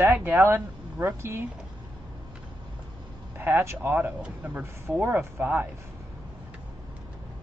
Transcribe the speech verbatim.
Zach Gallen, rookie patch auto, numbered four of five.